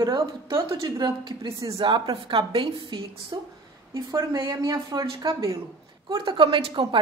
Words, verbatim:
Grampo, tanto de grampo que precisar para ficar bem fixo, e formei a minha flor de cabelo. Curta, comente, compartilhe.